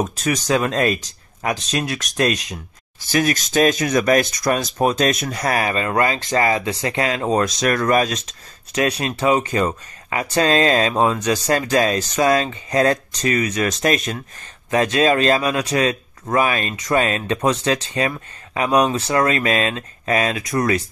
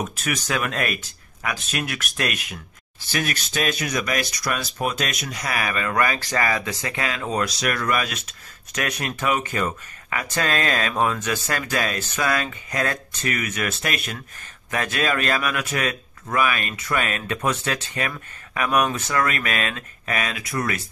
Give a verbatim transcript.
two seven eight at Shinjuku Station. Shinjuku Station is the base transportation hub and ranks as the second or third largest station in Tokyo. At ten A M on the same day, Slang headed to the station. The J R Yamanote Line train deposited him among salarymen and tourists.